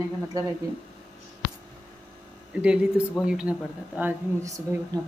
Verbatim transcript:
का मतलब है कि डेली तो सुबह ही उठना पड़ता, तो आज भी मुझे सुबह ही उठना